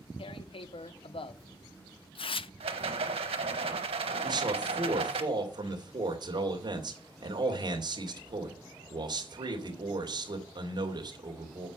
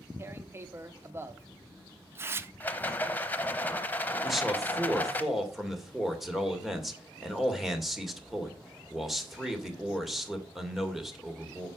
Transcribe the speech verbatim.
tearing paper above. We saw four fall from the thwarts at all events, and all hands ceased pulling, whilst three of the oars slipped unnoticed overboard.